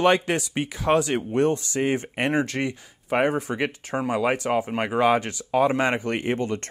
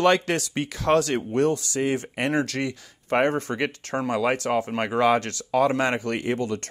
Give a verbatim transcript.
I like this because it will save energy. If I ever forget to turn my lights off in my garage, it's automatically able to